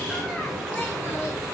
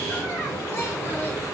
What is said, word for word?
(no speech)